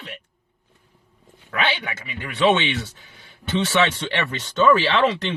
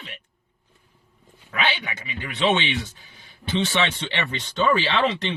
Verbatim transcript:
of it. Right? Like, I mean, there's always two sides to every story. I don't think